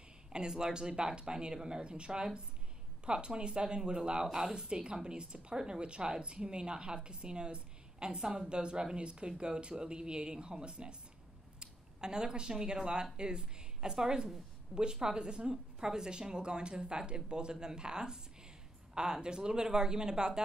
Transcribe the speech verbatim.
and is largely backed by Native American tribes. Prop twenty-seven would allow out-of-state companies to partner with tribes who may not have casinos, and some of those revenues could go to alleviating homelessness. Another question we get a lot is, as far as which proposition, proposition will go into effect if both of them pass, uh, there's a little bit of argument about that.